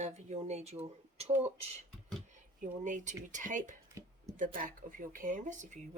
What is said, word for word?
You'll need your torch. You will need to tape the back of your canvas if you